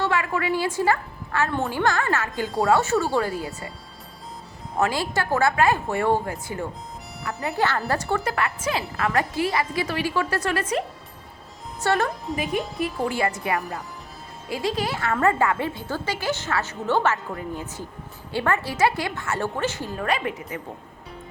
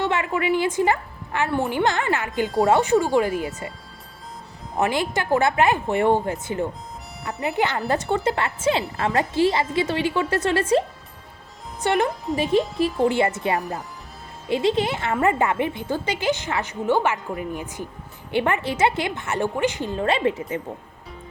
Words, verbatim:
বার করে নিয়েছিলাম আর মণিমা নারকেল কোড়াও শুরু করে দিয়েছে। অনেকটা কোড়া প্রায় হয়েও গেছিল। আপনারা কি আন্দাজ করতে পারছেন আমরা কি আজকে তৈরি করতে চলেছি? চলুন দেখি কি করি আজকে আমরা। এদিকে আমরা ডাবের ভেতর থেকে শাঁসগুলো বার করে নিয়েছি। এবার এটাকে ভালো করে শিলনোড়ায় বেটে দেব।